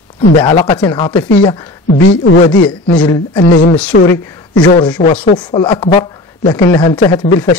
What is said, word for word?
بعلاقة عاطفية بوديع نجم النجم السوري جورج وسوف الأكبر، لكنها انتهت بالفشل.